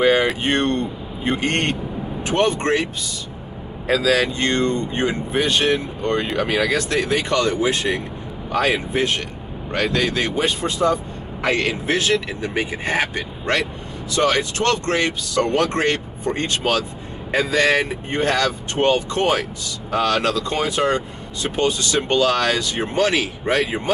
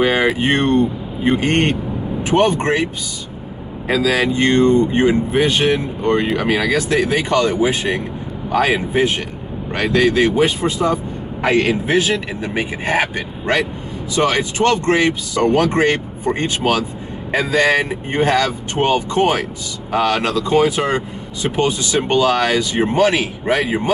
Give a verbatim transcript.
where you you eat twelve grapes, and then you you envision, or you I mean I guess they, they call it wishing. I envision, right? They they wish for stuff. I envision and then make it happen, right? So it's twelve grapes, or one grape for each month, and then you have twelve coins. Uh, now the coins are supposed to symbolize your money, right? Your money.